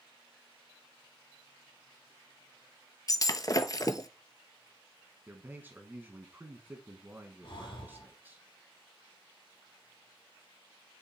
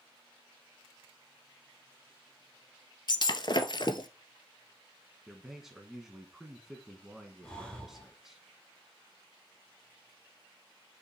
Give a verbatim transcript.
Their banks are usually pretty thickly lined with rattlesnakes.